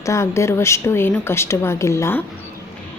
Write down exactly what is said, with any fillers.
ಆಗದೇ ಇರುವಷ್ಟು ಏನು ಕಷ್ಟವಾಗಿಲ್ಲ.